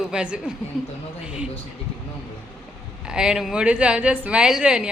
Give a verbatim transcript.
પાછું એને મોઢું જો સ્માઈલ છે ને